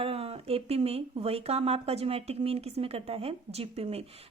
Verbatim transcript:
AP में, वही काम आपका ज्योमेट्रिक मीन किस में करता है, जीपी में।